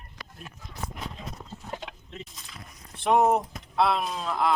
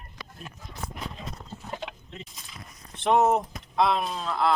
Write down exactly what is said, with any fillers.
So, ang uh,